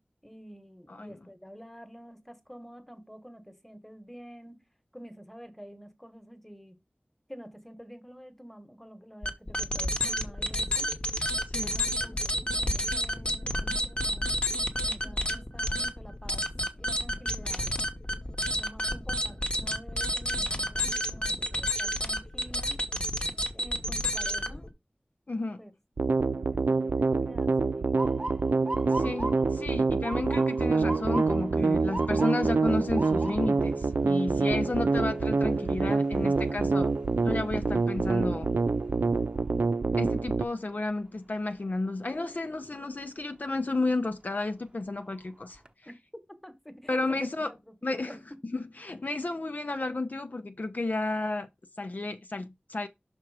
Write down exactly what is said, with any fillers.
y, y Ay, no. después de hablarlo no estás cómoda tampoco, no te sientes bien, comienzas a ver que hay unas cosas allí que no te sientes bien con lo de tu mamá, con lo que, lo de que te contó de tu mamá y eso, y Sí. bueno, empiezas a tener que, tienes que tomar como ya esta, entre la paz y la tranquilidad, es lo más importante que uno debe tener en este momento, como estar tranquila eh, con tu pareja, Ujú. pues es mejor de quedarse ahí. Sí, sí, y también creo que tienes razón, como que las personas ya conocen sus límites y si a eso no te va a traer tranquilidad, en este caso yo ya voy a estar pensando, este tipo seguramente está imaginando, ay, no sé, no sé, no sé, es que yo también soy muy enroscada y estoy pensando cualquier cosa. Sí, Pero me sí, no te hizo, me, preocupes. me hizo muy bien hablar contigo porque creo que ya salí, sal, sal-